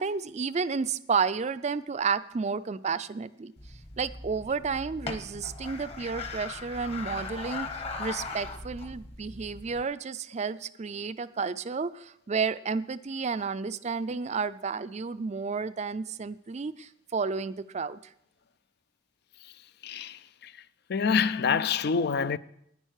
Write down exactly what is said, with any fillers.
sometimes even inspire them to act more compassionately. Like over time, resisting the peer pressure and modeling respectful behavior just helps create a culture where empathy and understanding are valued more than simply following the crowd. Yeah, that's true, and it